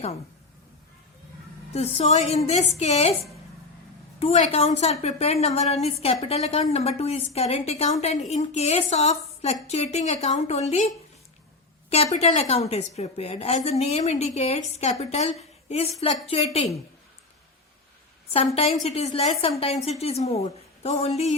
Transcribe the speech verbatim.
account. So in this case, two accounts are prepared. Number one is capital account, number two is current account, and in case of fluctuating account only capital account is prepared. As the name indicates, capital is fluctuating. Sometimes it is less, sometimes it is more. So only